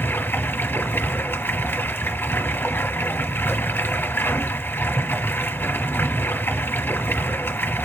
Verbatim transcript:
(no speech)